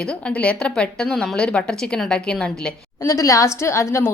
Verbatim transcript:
ചെയ്തു. കണ്ടില്ലേ എത്ര പെട്ടെന്ന് നമ്മളൊരു ബട്ടർ ചിക്കൻ ഉണ്ടാക്കിയെന്ന് കണ്ടില്ലേ. എന്നിട്ട് ലാസ്റ്റ് അതിൻ്റെ